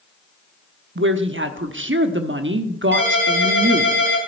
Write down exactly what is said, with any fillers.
Where he had procured the money, God only knew.